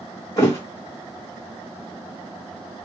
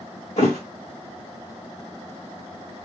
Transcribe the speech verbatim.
(no speech)